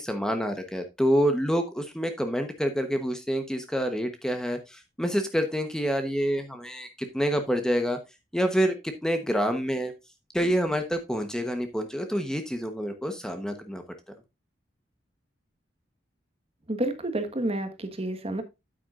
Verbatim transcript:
सामान आ रखा है, तो लोग उसमें कमेंट कर कर के पूछते हैं कि इसका रेट क्या है? मैसेज करते हैं कि यार ये हमें कितने का पड़ जाएगा या फिर कितने ग्राम में है? क्या ये हमारे तक पहुँचेगा, नहीं पहुँचेगा? तो ये चीज़ों का मेरे को सामना करना पड़ता है। बिल्कुल, बिल्कुल, मैं आपकी चीज़ समझ